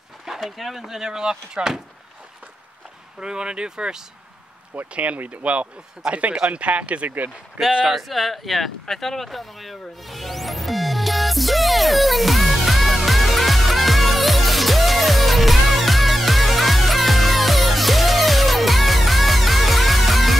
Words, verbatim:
Thank heavens I never locked the trunk. What do we want to do first? What can we do? Well, I think question. Unpack is a good, good uh, start. Uh, yeah, I thought about that on the way over. And this is